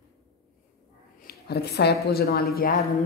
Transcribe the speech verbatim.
A hora que sai a pose, dá uma aliviada, né?